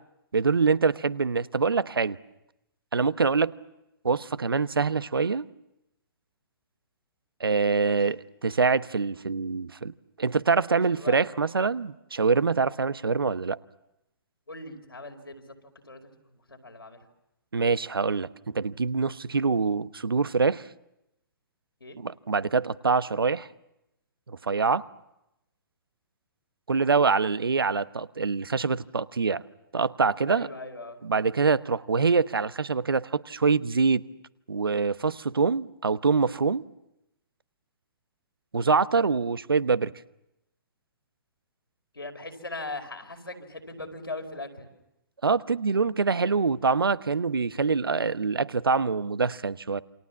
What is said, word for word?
بيدل ان انت بتحب الناس. طب اقول لك حاجه، انا ممكن اقول لك وصفه كمان سهله شويه، أه تساعد في ال... في ال... في ال... انت بتعرف تعمل فراخ مثلا شاورما؟ تعرف تعمل شاورما ولا لا؟ قول لي بتتعمل ازاي بالظبط، ممكن طريقتك تكون مختلفه عن اللي بعملها. ماشي هقول لك. انت بتجيب نص كيلو صدور فراخ، ايه وبعد كده تقطعها شرايح رفيعه. كل ده على الايه، على التقط... خشبه التقطيع، تقطع كده. ايوه ايوه وبعد كده تروح وهي على الخشبه كده تحط شويه زيت وفص ثوم او ثوم مفروم وزعتر وشويه بابريكا. يعني بحس انا حاسسك بتحب البابريكا قوي في الاكل. اه بتدي لون كده حلو وطعمها كأنه بيخلي الأ- الأكل طعمه مدخن شوية.